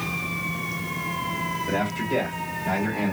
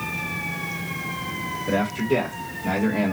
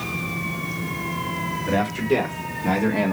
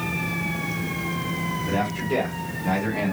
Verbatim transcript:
But after death, neither animal